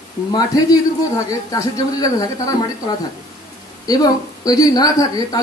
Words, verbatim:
মাঠে যে ইঁদুরগুলো থাকে, চাষের জমিতে যারা থাকে তারা মাটির তলা থাকে, এবং ওই যদি না থাকে